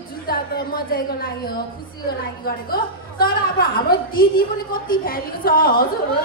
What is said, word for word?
जुत्ता त मजाको लागि हो खुसीको लागि गरेको तर अब हाम्रो दिदी पनि कति भ्याल्यु छ हजुर